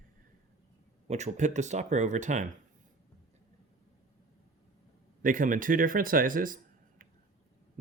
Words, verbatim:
which will pit the stopper over time. They come in two different sizes.